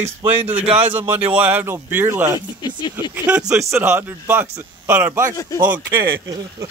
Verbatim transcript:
Explain to the guys on Monday why I have no beer left. Because I said a hundred bucks. Hundred bucks? Okay.